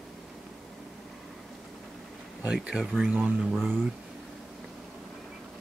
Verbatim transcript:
Light covering on the road.